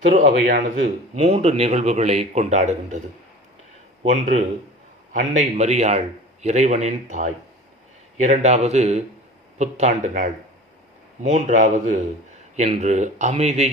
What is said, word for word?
திரு அவையானது மூன்று நிகழ்வுகளை கொண்டாடுகின்றது. ஒன்று, அன்னை மரியாள் இறைவனின் தாய். இரண்டாவது, புத்தாண்டு நாள். மூன்றாவது, இன்று அமைதி